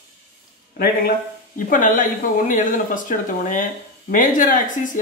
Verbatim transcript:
ரைட்டுங்களா? இப்போ நல்லா இப்போ ஒன்று எழுதுன ஃபர்ஸ்ட் எடுத்த உடனே மேஜர் ஆக்சிஸ்